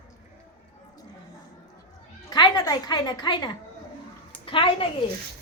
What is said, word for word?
खाय ना ताई, खाय ना, खाय ना, खाय ना गे.